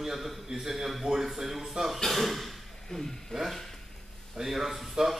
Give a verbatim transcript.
Если они отборются, они уставшие. Понимаешь? Они раз уставшие.